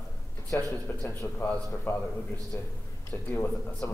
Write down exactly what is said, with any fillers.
exception is potential cause for Father Udris to, to deal with some